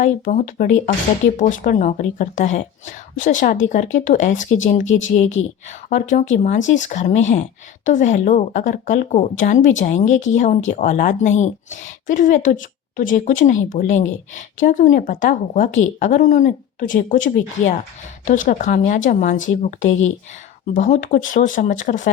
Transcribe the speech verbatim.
भाई बहुत बड़ी अफसर की पोस्ट पर नौकरी करता है, उसे शादी करके तो ऐश की ज़िंदगी जिएगी। और क्योंकि मानसी इस घर में है तो वह लोग अगर कल को जान भी जाएंगे कि यह उनकी औलाद नहीं, फिर वे तुझ तुझे कुछ नहीं बोलेंगे, क्योंकि उन्हें पता होगा कि अगर उन्होंने तुझे कुछ भी किया तो उसका खामियाजा मानसी भुगतेगी। बहुत कुछ सोच समझकर